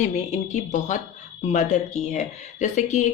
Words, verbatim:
में इनकी बहुत मदद की है। जैसे कि